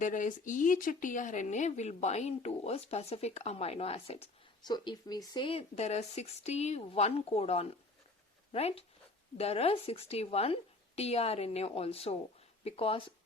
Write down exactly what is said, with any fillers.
Whereas each tRNA will bind to a specific amino acids. So if we say there are sixty-one codon, right? There are sixty-one tRNA also, because